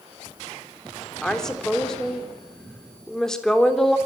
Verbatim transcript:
I suppose we must go into